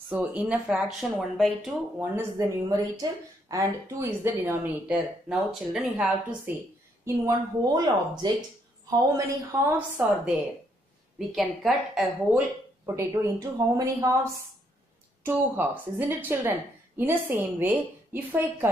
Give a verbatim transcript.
So in a fraction one by two, one is the numerator and two is the denominator. Now children, you have to say, in one whole object, how many halves are there? We can cut a whole potato into how many halves? Two halves, isn't it children? In the same way, if I cut